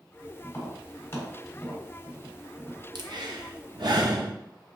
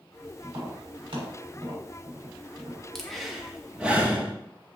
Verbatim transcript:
(no speech)